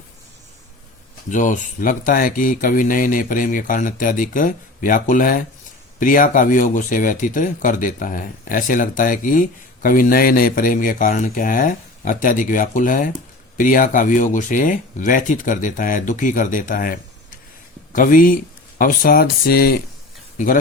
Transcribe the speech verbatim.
जो लगता है कि कवि नए नए प्रेम के कारण अत्यधिक व्याकुल है, प्रिया का वियोग उसे व्यथित कर देता है। ऐसे लगता है कि कवि नए नए प्रेम के कारण क्या है, अत्यधिक व्याकुल है, प्रिया का वियोग उसे व्यथित कर देता है, दुखी कर देता है। कवि अवसाद से